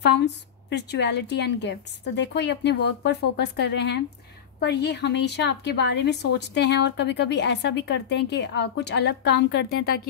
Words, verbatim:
Found spirituality and gifts. तो देखो ये अपने वर्क पर फोकस कर रहे हैं, पर ये हमेशा आपके बारे में सोचते हैं और कभी कभी ऐसा भी करते हैं कि आ, कुछ अलग काम करते हैं ताकि